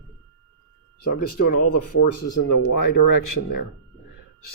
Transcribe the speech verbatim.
So I'm just doing all the forces in the y direction there.